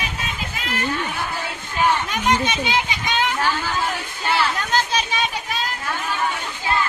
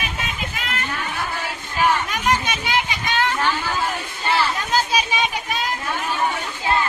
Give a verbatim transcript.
ನಮ್ಮ ಕರ್ನಾಟಕ ನಮ್ಮ ಭವಿಷ್ಯ, ನಮ್ಮ ಕರ್ನಾಟಕ ನಮ್ಮ ಭವಿಷ್ಯ.